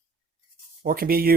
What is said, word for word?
or can be